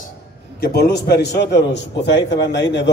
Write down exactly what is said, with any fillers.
και πολλούς περισσότερους που θα ήθελαν να είναι εδώ.